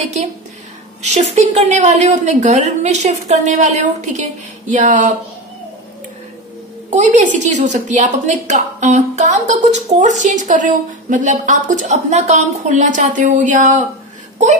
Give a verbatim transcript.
देखिए शिफ्टिंग करने वाले हो, अपने घर में शिफ्ट करने वाले हो, ठीक है, या कोई भी ऐसी चीज हो सकती है। आप अपने का, आ, काम का कुछ कोर्स चेंज कर रहे हो, मतलब आप कुछ अपना काम खोलना चाहते हो, या कोई